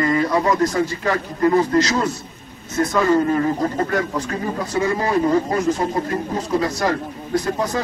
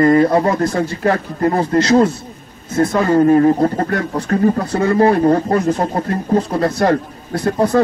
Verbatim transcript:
Et avoir des syndicats qui dénoncent des choses, c'est ça le, le, le gros problème. Parce que nous, personnellement, ils nous reprochent de s'entretenir une course commerciale. Mais c'est pas ça.